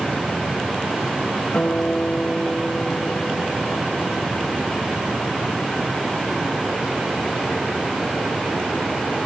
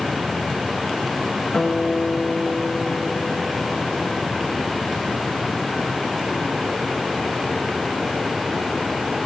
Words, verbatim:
(no speech)